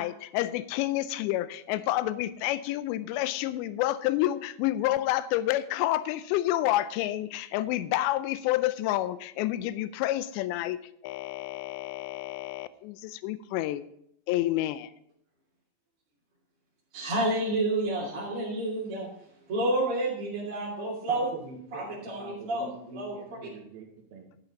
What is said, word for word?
as the King is here. And Father, we thank you, we bless you, we welcome you, we roll out the red carpet for you, our King, and we bow before the throne, and we give you praise tonight. Jesus, we pray. Amen. Hallelujah, hallelujah. Glory be to God. Go flow. Prophet Tony, flow. Flow, pray.